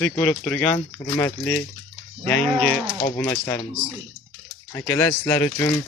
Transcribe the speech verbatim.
Siz ko'rib turgan hurmatli yangi obunachilarimiz. Akalar, sizlar uchun